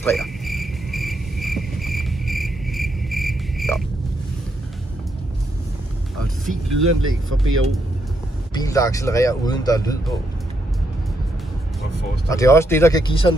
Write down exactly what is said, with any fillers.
tre. Ja. Og et fint lydanlæg for B O. Bil, der accelererer uden der er lyd på. Og det er også det, der kan give sådan